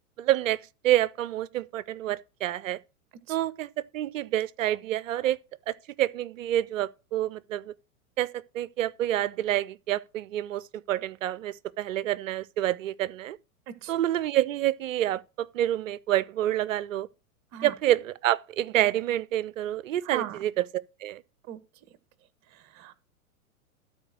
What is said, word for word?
मतलब next day आपका most important work क्या है। तो अच्छा। कह सकते हैं कि बेस्ट आइडिया है और एक अच्छी टेक्निक भी है जो आपको मतलब कह सकते हैं कि आपको याद दिलाएगी कि आपको ये मोस्ट इम्पोर्टेंट काम है, इसको पहले करना है, उसके बाद ये करना है। तो अच्छा। मतलब यही है कि आप अपने रूम में एक व्हाइट बोर्ड लगा लो या हाँ, फिर आप एक डायरी मेंटेन करो, ये सारी हाँ। चीज़ें कर सकते हैं। Okay, okay.